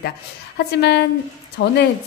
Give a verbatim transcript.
하지만 전에